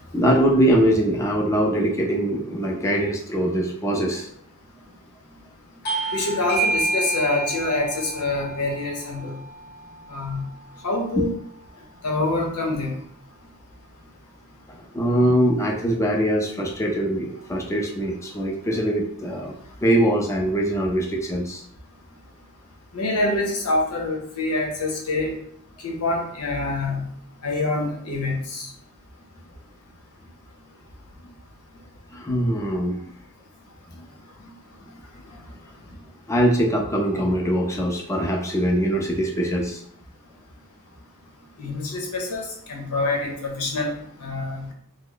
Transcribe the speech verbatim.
That would be amazing. I would love dedicating my guidance through this process. We should also discuss uh, geo access uh, barriers and uh, how to the overcome them. Um, access barriers frustrated me, frustrates me, so especially with uh, paywalls and regional restrictions. Many libraries offer free access they keep on uh, eye on events. Hmm. I'll check upcoming community workshops, perhaps even university specials. University spaces can provide a professional uh,